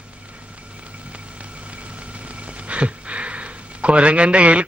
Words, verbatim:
കൊരങ്ങന്റെ കയ്യിൽ